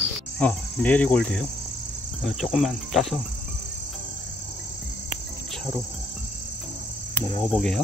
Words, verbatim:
어, 메리골드예요. 어, 조금만 따서 차로 먹어보게요.